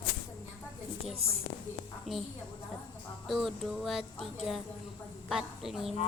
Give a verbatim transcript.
guys. Nih, satu, dua, tiga, empat, lima.